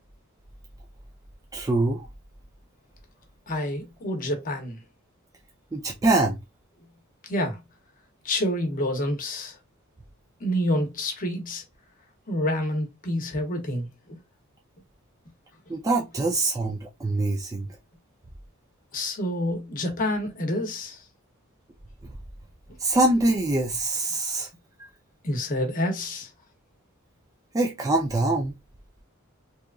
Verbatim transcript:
True. I would Japan. Japan. Yeah, cherry blossoms, neon streets, ramen, peace, everything. That does sound amazing. So, Japan it is? Someday, yes. You said S? Hey, calm down.